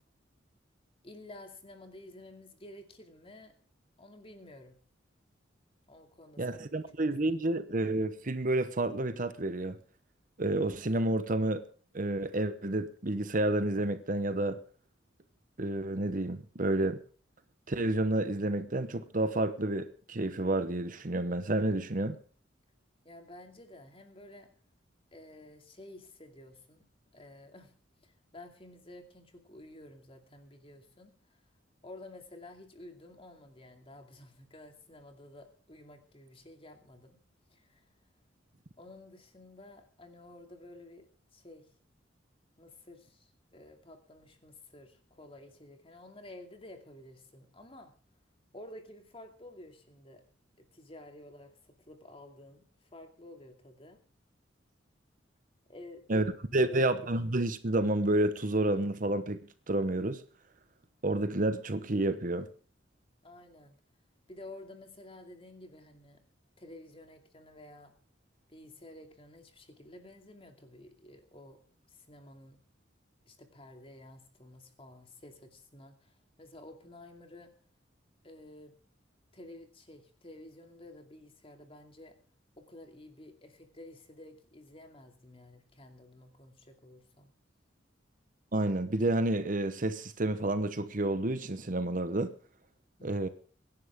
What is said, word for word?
İlla sinemada izlememiz gerekir mi? Onu bilmiyorum. O konuda Yani sana bir sinemada fikrim. izleyince e, film böyle farklı bir tat veriyor. E, o sinema ortamı e, evde bilgisayardan izlemekten ya da e, ne diyeyim böyle televizyonda izlemekten çok daha farklı bir keyfi var diye düşünüyorum ben. Sen ne düşünüyorsun? Ya bence de hem böyle e, şey hissediyorsun. E, ben film izlerken çok uyuyorum zaten biliyorsun. Orada mesela hiç uyuduğum olmadı yani. Daha bu zamana kadar sinemada da uyumak gibi bir şey yapmadım. Onun dışında hani orada böyle bir şey mısır, e, patlamış mısır, kola içecek. Hani onları evde de yapabilirsin ama oradaki bir farklı oluyor şimdi. E, ticari olarak satılıp aldığın farklı oluyor tadı. E, Evet, biz evde yaptığımızda hiçbir zaman böyle tuz oranını falan pek tutturamıyoruz. Oradakiler çok iyi yapıyor. aynen. Bir de orada mesela dediğin gibi hani televizyon ekranı veya bilgisayar ekranı hiçbir şekilde benzemiyor tabii. E, o sinemanın işte perdeye yansıtılması falan ses açısından. Mesela Oppenheimer'ı e, televi şey televizyonda ya da bilgisayarda bence o kadar iyi bir efektleri hissederek izleyemezdim yani kendi adıma konuşacak olursam. Aynen. Bir de hani e, ses sistemi falan da çok iyi olduğu için sinemalarda. Hı e, hı.